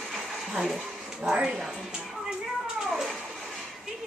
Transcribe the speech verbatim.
Honey, I already got one.